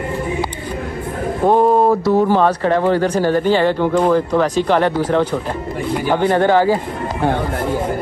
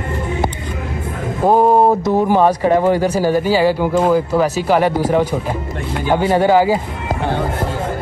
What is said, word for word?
वो दूर माज खड़ा है, वो इधर से नज़र नहीं आएगा क्योंकि वो एक तो वैसे ही काला है, दूसरा वो छोटा है। अभी नज़र आ गया। हाँ।